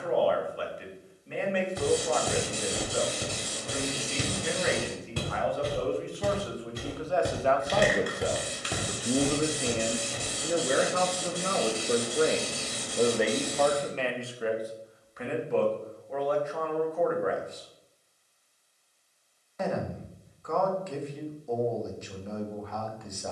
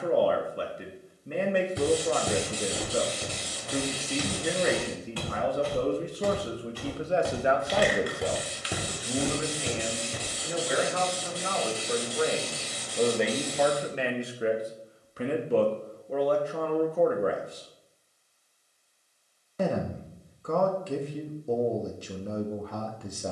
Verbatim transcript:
After all, I reflected, man makes little progress within himself. Through succeeding generations, he piles up those resources which he possesses outside of himself, the tools of his hands, and the warehouses of knowledge for his brain, whether they be parchment manuscripts, printed book, or electron recordographs. Adam, God give you all that your noble heart desires.